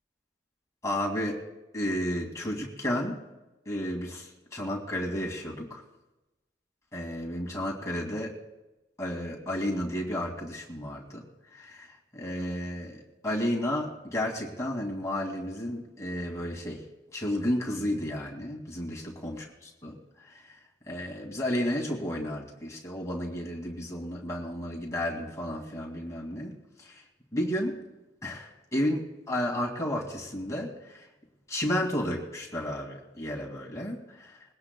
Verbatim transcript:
Abi e, çocukken e, biz Çanakkale'de yaşıyorduk. E, benim Çanakkale'de e, Aleyna diye bir arkadaşım vardı. E, Aleyna gerçekten hani mahallemizin e, böyle şey çılgın kızıydı yani. Bizim de işte komşumuzdu. E, biz Aleyna'ya çok oynardık işte. O bana gelirdi, biz onla, ben onlara giderdim falan filan bilmem ne. Bir gün evin a- arka bahçesinde çimento dökmüşler abi yere böyle.